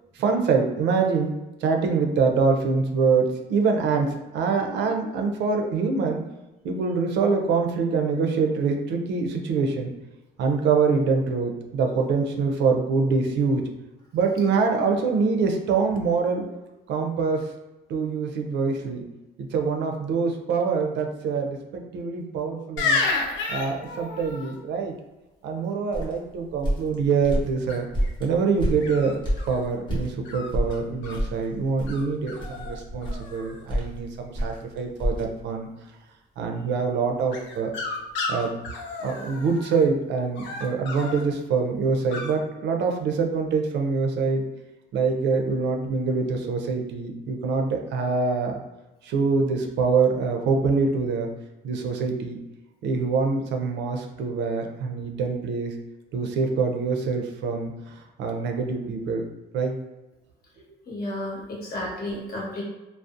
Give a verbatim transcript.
Fun side, imagine chatting with the dolphins, birds, even ants. And, and, and for human, you could resolve a conflict and negotiate a tricky situation, uncover hidden truth. The potential for good is huge. But you had also need a strong moral compass to use it wisely. It's a one of those powers that's uh, respectively powerfully, uh, subtly, right? And moreover, I like to conclude here this: uh, whenever you get a power, any superpower in your side, you want you need to some responsible and you need some sacrifice for that one, and you have a lot of uh, uh, uh, good side and uh, advantages from your side, but lot of disadvantage from your side, like uh, you will not mingle with the society, you cannot uh, show this power uh, openly to the the society. If you want some mask to wear and hidden place to safeguard yourself from uh, negative people, right? Yeah, exactly. Complete.